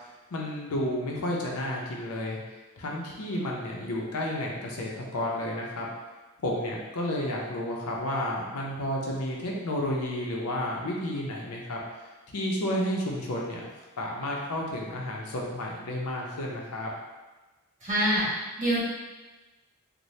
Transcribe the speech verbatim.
มันดูไม่ค่อยจะน่ากินเลยทั้งที่มันเนี่ยอยู่ใกล้แหล่งเกษตรกรเลยนะครับผมเนี่ยก็เลยอยากรู้อะครับว่ามันพอจะมีเทคโนโลยีหรือว่าวิธีไหนไหมครับที่ช่วยให้ชุมชนเนี่ยสามารถเข้าถึงอาหารสดใหม่ได้มากขึ้นนะครับค่ะเดี๋ยว